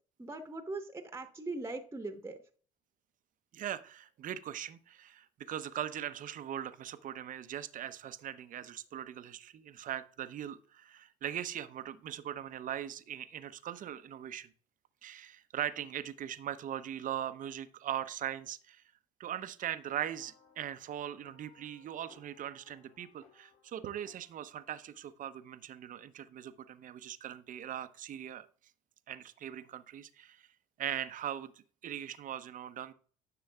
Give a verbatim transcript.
But what was it actually like to live there? Yeah, great question. Because the culture and social world of Mesopotamia is just as fascinating as its political history. In fact, the real legacy of Meto- Mesopotamia lies in, in its cultural innovation, writing, education, mythology, law, music, art, science. To understand the rise and fall, you know, deeply, you also need to understand the people. So today's session was fantastic so far. We mentioned, you know, ancient Mesopotamia, which is current day Iraq, Syria, and its neighboring countries, and how the irrigation was, you know, done